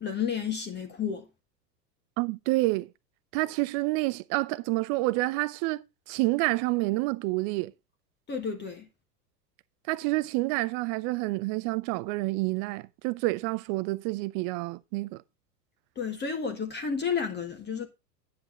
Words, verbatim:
人脸洗内裤。嗯，对，他其实内心，哦，他怎么说？我觉得他是情感上没那么独立，对对对，他其实情感上还是很很想找个人依赖，就嘴上说的自己比较那个。对，所以我就看这两个人，就是